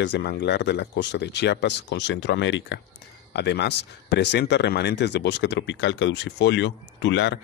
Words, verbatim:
de manglar de la costa de Chiapas con Centroamérica. Además, presenta remanentes de bosque tropical caducifolio, tular